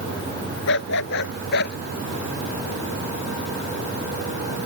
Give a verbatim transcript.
(no speech)